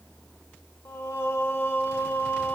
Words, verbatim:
(no speech)